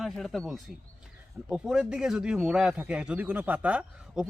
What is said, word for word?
সেটা তো বলছি। উপরের দিকে যদি মোড়ায় থাকে, যদি কোনো পাতা